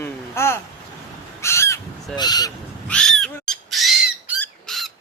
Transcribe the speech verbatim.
சரி சரி